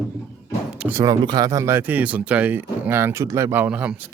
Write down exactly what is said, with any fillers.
สำหรับลูกค้าท่านใดที่สนใจงานชุดไล่เบานะครับ